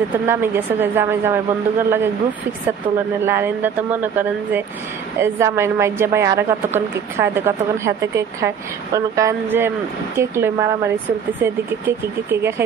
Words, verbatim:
তো নামে গেছে জামাই জামাই বন্ধুগুলোর লাগে গ্রুপ পিকচার তুলে নিলে আর ইন্দা তো মনে করেন যে জামাইয়ের মাইজা ভাই আরো কতক্ষণ কেক খায় দেয় কতক্ষণ হাতে কেক খায় মনে করেন যে কেক লই মারামারি চলতেছে এদিকে কেকে কেকে